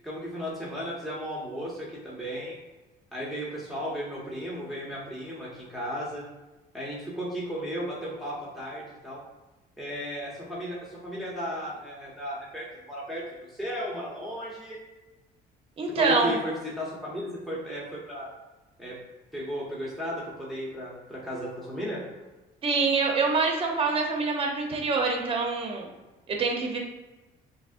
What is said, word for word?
Ficamos aqui no final de semana, fizemos um almoço aqui também. Aí veio o pessoal, veio meu primo, veio minha prima aqui em casa. Aí a gente ficou aqui, comeu, bateu um papo à tarde e tal. É, sua família, sua família é da, é, da, é perto, mora perto de você ou mora longe? Então... Você foi visitar sua família? Você foi, é, foi pra, é, pegou, pegou a estrada para poder ir para casa da sua família? Sim, eu, eu moro em São Paulo e a família mora no interior, então eu tenho que vir